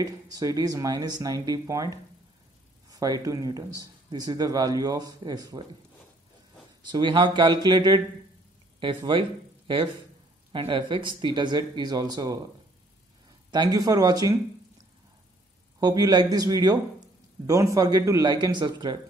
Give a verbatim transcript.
So it is minus ninety point five two newtons. This is the value of Fy. So we have calculated Fy, F and Fx. Theta Z is also over. Thank you for watching. Hope you like this video. Don't forget to like and subscribe.